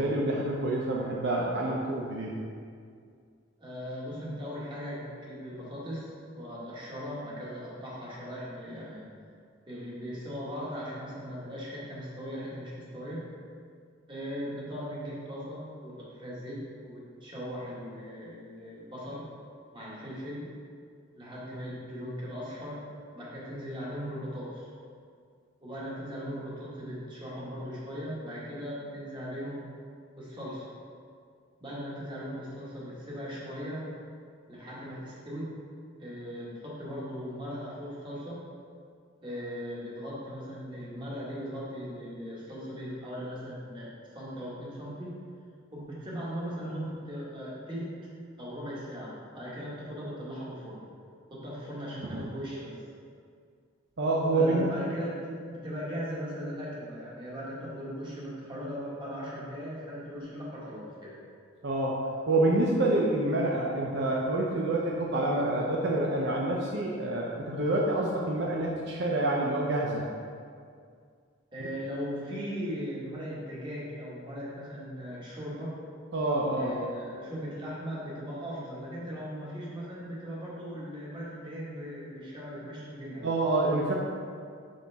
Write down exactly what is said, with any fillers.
دايما دي حاجه كويسه بحب اتعلم طرق جديده. آه بص، انت اول حاجه تجيب البطاطس وهتقشرها، بعد كده تقطعها شرايح ب- ب- بسوا بعض، عشان مثلا ما تبقاش حته مستويه حته مش مستويه. آه طبعا بتجيب طاسه وتحط فيها زيت وتشوح ال- ال- البصل مع الفلفل لحد ما يدوا لون كده اصفر. بعد كده تنزل عليهم بالبطاطس، وبعد ما تنزل عليهم بالبطاطس بتشوحهم برضو شويه، بعد كده بتنزل عليهم بالصلصه. بعد ما تنزل عليهم بالصلصه بتسيبها شويه لحد ما تستوي. آه، بتحط برضو مرقة فوق الصلصة. آه، بتغطي مثلا المرقة دي، بتغطي ال- ال- الصلصة دي حوالي مثلا سنتي أو اتنين سنتي، وبتسيبها على النار مثلا لمدة آه، تلت أو ربع ساعة. بعد كده بتاخدها بتطلعها من الفرن، تحطها في الفرن عشان تاخد وش بس. اه بعد ك- و... بعد كده بت- بتبقى جاهزة مثلا للأكل بقى، يعني بعد ما تاخد الوش بتخرجها بقى بعد عشر دقايق، خدت الوش الأحمر خلاص كده. اه هو بالنسبه لل- للمرقه، انت انت قلت دلوقتي تحط عليها مرقه. دلوقتي انا انا عن نفسي، آه، انت دلوقتي قصدك المرقه اللي هي بتتشرى، يعني اللي هو جاهزه. آه، لو في مرقة دجاج أو مرقة مثلا شوربة، اه اه آه، شوربة لحمة بتبقى أفضل. لكن انت لو ما فيش مثلا بتبقى برضو مرقة الدجاج ب- بالشبع بتمشي الدنيا برضو. اه اه اللي فيها